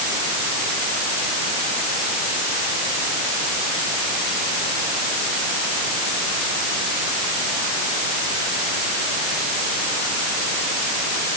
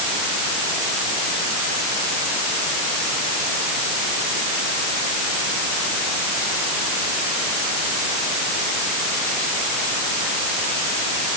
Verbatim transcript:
(no speech)